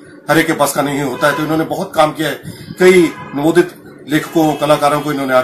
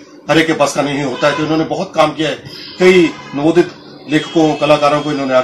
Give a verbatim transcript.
हर एक के पास का नहीं होता है। तो इन्होंने बहुत काम किया है, कई नवोदित लेखकों कलाकारों को इन्होंने